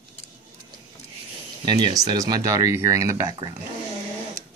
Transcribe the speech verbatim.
And yes, that is my daughter you're hearing in the background.